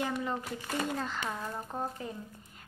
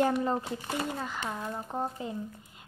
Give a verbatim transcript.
เตรียมโลคิตตี้นะคะแล้วก็เป็น